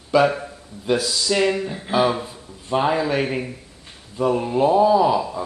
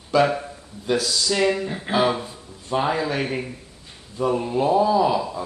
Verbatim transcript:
But the sin of violating the law of